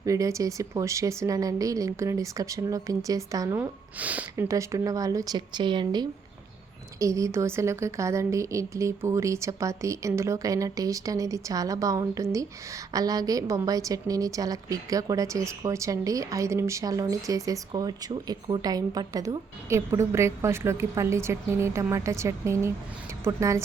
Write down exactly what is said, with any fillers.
Video చేసి post చేస్తున్నానండి. లింక్ను డిస్క్రిప్షన్లో పిన్ చేస్తాను. ఇంట్రెస్ట్ ఉన్న వాళ్ళు చెక్ చేయండి. ఇది దోశలోకి కాదండి, ఇడ్లీ, పూరి, చపాతీ ఎందులోకైనా టేస్ట్ అనేది చాలా బాగుంటుంది. అలాగే బొంబాయి చట్నీని చాలా క్విక్గా కూడా చేసుకోవచ్చండి. ఐదు నిమిషాల్లోనే చేసేసుకోవచ్చు, ఎక్కువ టైం పట్టదు. ఎప్పుడు బ్రేక్ఫాస్ట్లోకి పల్లీ చట్నీని, టమాటా చట్నీని, పుట్నాల